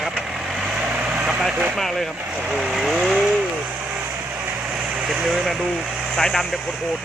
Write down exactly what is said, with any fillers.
ครับขับได้โหดมากเลยครับโอ้โหเป็นเลยนะดูสายดันแบบโหด